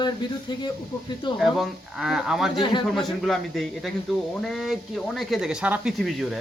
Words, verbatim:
বিদ্যুৎ থেকে উপকৃত হন। এবং আমার যে ইনফরমেশনগুলো আমি দেই এটা কিন্তু অনেক অনেকে দেখে সারা পৃথিবী জুড়ে।